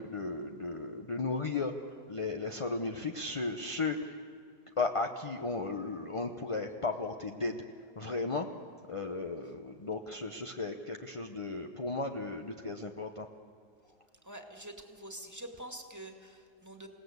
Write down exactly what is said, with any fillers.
de, de, de nourrir les, les sans domicile fixe, ceux, ceux à, à qui on, on ne pourrait pas porter d'aide vraiment. Euh, donc ce, ce serait quelque chose de, pour moi, de, de très important. Ouais, je trouve aussi. Je pense que nous ne